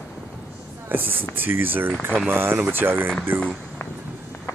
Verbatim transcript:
This is a teaser. Come on, what y'all gonna do?